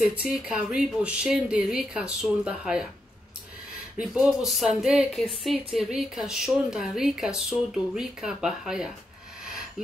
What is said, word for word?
Seti karibo shende rika sonda haya. Ribobo sande ke sete rika shonda rika sodo rika bahaya.